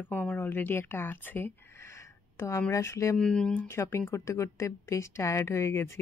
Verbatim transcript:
এরকম আমার অলরেডি একটা আছে। তো আমরা আসলে শপিং করতে করতে বেশ টায়ার্ড হয়ে গেছি।